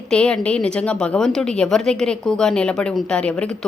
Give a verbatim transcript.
అయితే అండి నిజంగా భగవంతుడు ఎవరి దగ్గర ఎక్కువగా నిలబడి ఉంటారు, ఎవరికి